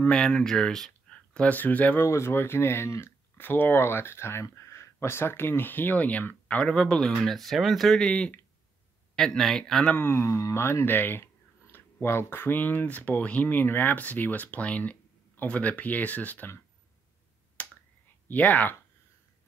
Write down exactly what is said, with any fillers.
managers, plus whoever was working in Floral at the time, was sucking helium out of a balloon at seven thirty at night on a Monday while Queen's Bohemian Rhapsody was playing over the P A system. Yeah.